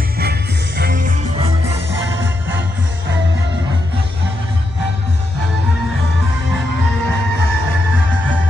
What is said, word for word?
(no speech)